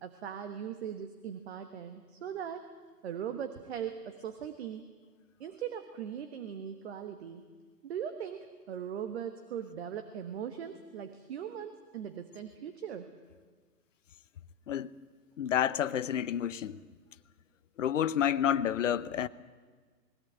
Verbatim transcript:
A fair usage is important so that uh, robots help a society instead of creating inequality. Do you think uh, robots could develop emotions like humans in the distant future? Well, that's a fascinating question. Robots might not develop